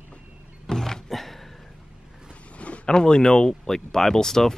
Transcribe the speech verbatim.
I don't really know, like, Bible stuff